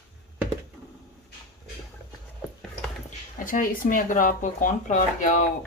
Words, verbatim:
अच्छा, इसमें अगर आप कॉर्नफ्लावर या